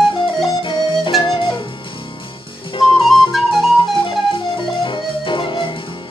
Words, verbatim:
(no speech)